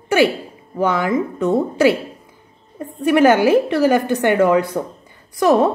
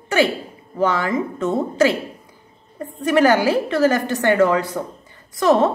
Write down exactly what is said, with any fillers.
three. one, two, three. Similarly to the left side also. So